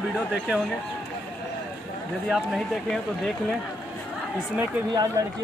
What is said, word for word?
Video देखे होंगे, यदि आप नहीं देखे हैं तो देख लें। इसमें के भी आज लड़की